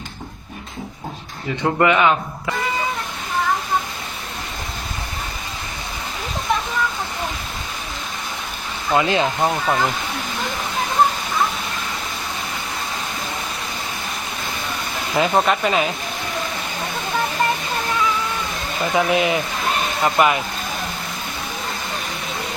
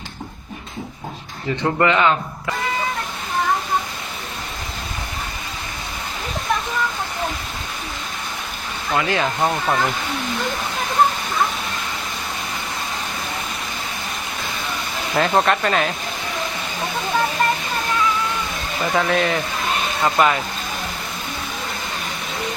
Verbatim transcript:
ยูทูบเบอร์เอาอ๋อนี่อ่ะห้องฝั่งนู้นไหนโฟกัสไปไหนไปทะเลเอาไป